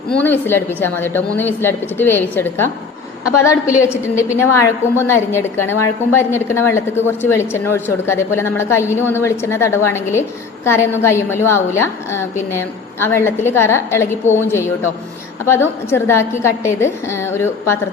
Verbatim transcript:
മൂന്ന് വിസിലടുപ്പിച്ചാൽ മതി കേട്ടോ. മൂന്ന് വിസിലടുപ്പിച്ചിട്ട് വേവിച്ചെടുക്കാം. അപ്പോൾ അത് അടുപ്പിൽ വെച്ചിട്ടുണ്ട്. പിന്നെ വാഴക്കൂമ്പ് ഒന്ന് അരിഞ്ഞെടുക്കുകയാണ്. വാഴക്കൂമ്പ് അരിഞ്ഞെടുക്കുന്ന വെള്ളത്തേക്ക് കുറച്ച് വെളിച്ചെണ്ണ ഒഴിച്ചു കൊടുക്കുക. അതേപോലെ നമ്മളെ കയ്യിലും ഒന്ന് വെളിച്ചെണ്ണ തടവാണെങ്കിൽ കറയൊന്നും കയ്യുമ്മലും ആവില്ല. പിന്നെ ആ വെള്ളത്തിൽ കറ ഇളകി പോവുകയും ചെയ്യും കേട്ടോ. അപ്പോൾ അതും ചെറുതാക്കി കട്ട് ചെയ്ത് ഒരു പാത്രത്തിൽ